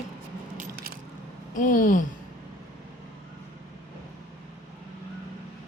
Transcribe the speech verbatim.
mm